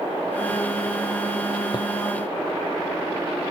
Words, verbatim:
(no speech)